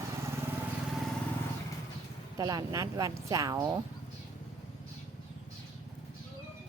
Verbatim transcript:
ตลาดนัดวันเสาร์